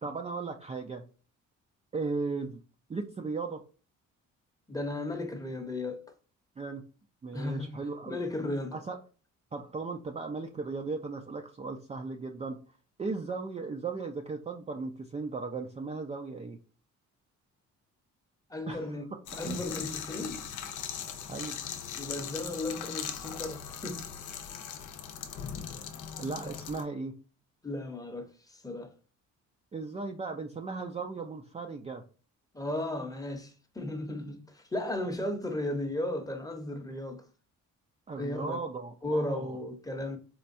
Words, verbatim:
طب انا اقول لك حاجه. إيه ليك في الرياضه؟ ده انا ملك الرياضيات. يعني ماشي، حلو قوي. ملك الرياضة. أسأل. طب طالما انت بقى ملك الرياضيات، انا اسالك سؤال سهل جدا. ايه الزاويه الزاويه اذا كانت اكبر من تسعين درجه نسميها زاويه ايه؟ اكبر من اكبر من تسعين. ايوه. يبقى الزمن اللي اكبر من تسعين درجة. لا، اسمها ايه؟ لا ما اعرفش الصراحة. ازاي بقى بنسميها زاويه منفرجه؟ اه ماشي. لا انا مش قصدي الرياضيات، انا قصدي الرياضة. رياضة. الرياضه، كورة اه. وكلام.